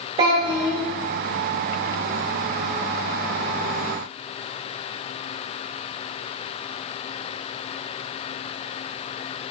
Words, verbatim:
Becky.